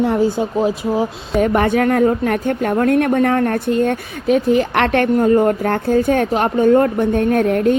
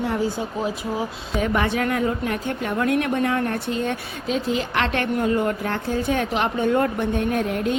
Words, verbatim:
બનાવી શકો છો। બાજરાના લોટના થેપલા વણીને બનાવવાના છીએ, તેથી આ ટાઈપનો લોટ રાખેલ છે। તો આપણો લોટ બંધાઈને રેડી